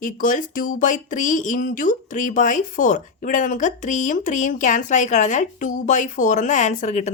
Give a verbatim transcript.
Equals to by three into three by four. ഇവിടെ നമുക്ക് ത്രീയും ത്രീയും ക്യാൻസൽ ആയി കളഞ്ഞാൽ ടു ബൈ ഫോർ എന്ന ആൻസർ കിട്ടും.